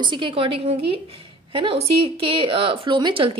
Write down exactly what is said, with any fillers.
उसी के अकॉर्डिंग होंगी, है ना, उसी के फ्लो में चलती